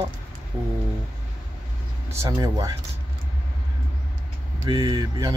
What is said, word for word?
و تسعمية وواحد يعني